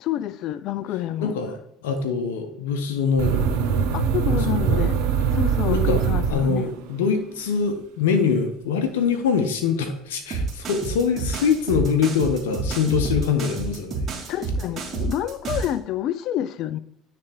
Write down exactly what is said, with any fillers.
そうです。バームクーヘンなんか、も。あと、ブスドの、あ、よくごそっか。存知で。そうそう、なんか、クリスマスあの、とかね。ドイツメニュー、割と日本に浸透し、そ、そういうスイーツの分類ではなんか浸透してる感じがありますよね。確かに。バームクーヘンって美味しいですよね。